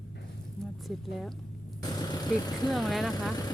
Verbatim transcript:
หมดสิทธิ์แล้วปิดเครื่องแล้วนะคะ